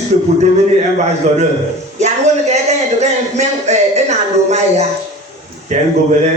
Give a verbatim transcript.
Pour devenir un ambassadeur. T'es un gouverneur